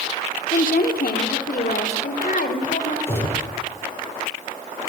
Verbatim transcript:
Then Jen came and took me away.